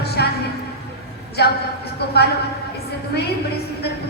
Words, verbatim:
शान है, जाओ इसको पालो, इससे तुम्हें बड़े सुंदर